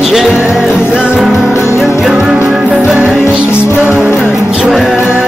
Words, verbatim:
Jedi, your face was